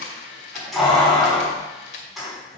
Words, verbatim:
(no speech)